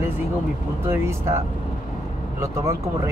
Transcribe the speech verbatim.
Les digo, mi punto de vista, lo toman como